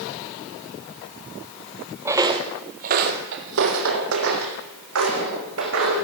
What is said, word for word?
(no speech)